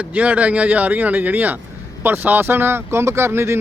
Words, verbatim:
ਜਿਹੀਆਂ ਅੜਾਈਆਂ ਜਾ ਰਹੀਆਂ ਨੇ ਜਿਹੜੀਆਂ ਪ੍ਰਸ਼ਾਸਨ ਕੁੰਭਕਰਨੀ ਦੀ